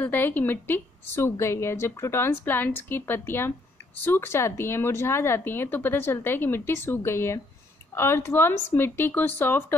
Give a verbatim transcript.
चलता है कि मिट्टी सूख गई है। जब क्रोटॉन्स प्लांट्स की पत्तियाँ सूख जाती हैं, मुरझा जाती हैं, तो पता चलता है कि मिट्टी सूख गई है। अर्थवर्म्स मिट्टी को सॉफ्ट